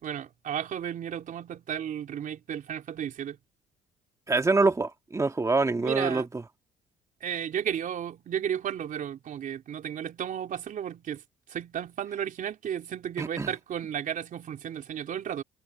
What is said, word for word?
Bueno, abajo del Nier Automata está el remake del Final Fantasy siete. A ese no lo he jugado. No he jugado ninguno Mira, de los dos. Eh, yo he querido, yo he querido jugarlo, pero como que no tengo el estómago para hacerlo porque soy tan fan del original que siento que voy a estar con la cara así con función del ceño todo el rato.